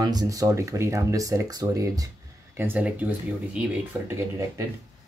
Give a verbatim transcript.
Once installed recovery RAM, just select storage, can select U S B O T G, wait for it to get detected.